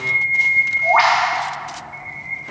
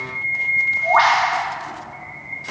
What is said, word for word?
(no speech)